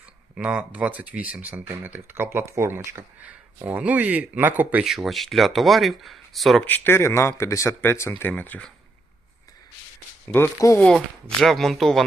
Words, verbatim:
на двадцять вісім сантиметрів. Така платформочка. О, ну і накопичувач для товарів сорок чотири на п'ятдесят п'ять сантиметрів. Додатково вже вмонтовано